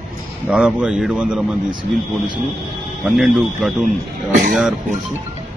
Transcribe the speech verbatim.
దాదాపుగా ఏడు వందల మంది సివిల్ పోలీసులు, పన్నెండు ప్లాటూన్ ఏఆర్ ఫోర్సు,